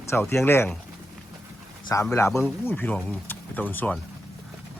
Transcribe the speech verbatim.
เช้าเที่ยงแรงสามเวลาเบิ่งอุ้ยพี่น้องไปต้นส่วน